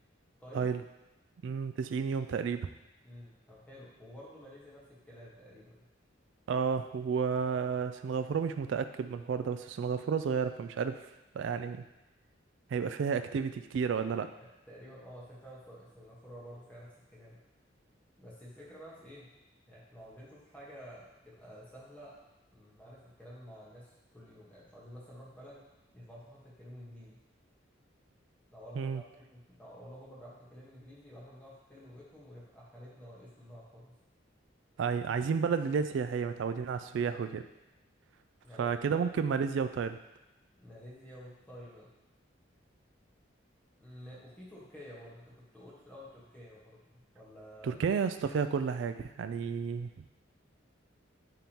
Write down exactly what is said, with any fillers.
تايلاند. امم تسعين يوم تقريبا. امم طب حلو، وبرضه ماليزيا نفس الكلام تقريبا. اه، وسنغافورة مش متأكد من الحوار ده، بس سنغافورة صغيرة فمش عارف يعني هيبقى فيها اكتيفيتي كتيرة ولا لأ. تقريبا اه، عشان فعلا س- سنغافورة برضه فيها نفس الكلام. بس الفكرة بقى في ايه؟ يعني احنا عاوزين نشوف حاجة تبقى سهلة معانا في الكلام مع الناس كل يوم. يعني مش عاوزين مثلا نروح بلد مش بيعرفوا حتى يتكلموا انجليزي. لو ولا هم مم. بيعرفوا لو ولا هم بيعرفوا يتكلموا انجليزي يبقى احنا بنعرف نتكلم لغتهم ويبقى حالتنا اسمنا خالص. عاي- عايزين بلد اللي هي سياحية، متعودين على السياح وكده. يعني فكده ممكن ماليزيا وتايلاند. ماليزيا وتايلاند. م- وفي تركيا برضه، انت كنت قلت في الاول تركيا برضه ولا؟ تركيا يا اسطى فيها كل حاجة يعني.